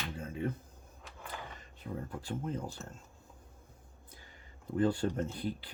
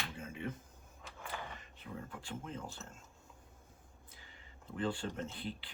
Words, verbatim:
we're going to do. So we're going to put some wheels in. The wheels have been heat